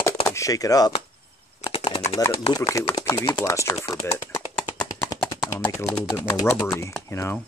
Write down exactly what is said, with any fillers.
you shake it up and let it lubricate with P V Blaster for a bit. That'll make it a little bit more rubbery, you know.